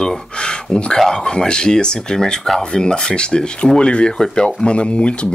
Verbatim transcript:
um carro com a magia, simplesmente o carro vindo na frente deles. O Olivier Coipel manda muito bem